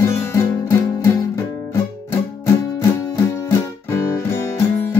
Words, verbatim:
(no speech)